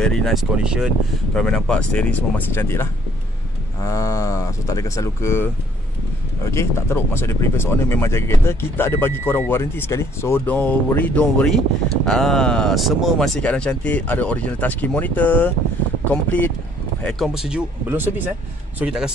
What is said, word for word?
Very nice condition. Kalau boleh nampak steering semua masih cantik lah. ha, So tak ada kesan luka. Okay, tak teruk. Maksud the previous owner memang jaga kereta. Kita ada bagi korang warranty sekali. So don't worry, don't worry. ha, Semua masih keadaan cantik. Ada original touchscreen monitor, complete. Aircon pun sejuk. Belum servis eh. So kita akan